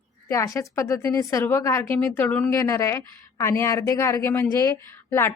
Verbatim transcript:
ते अशाच पद्धतीने सर्व घारगे मी तळून घेणार आहे आणि अर्धे घारगे म्हणजे लाट